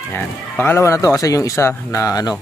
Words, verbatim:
Yan. Pangalawa na to kasi yung isa na ano,